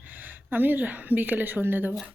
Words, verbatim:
আমি বিকেলে সন্ধে দেবো।